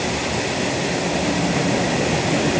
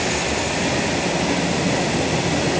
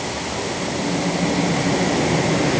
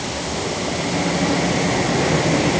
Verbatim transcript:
(no speech)